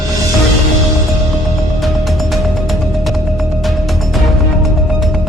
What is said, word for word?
(no speech)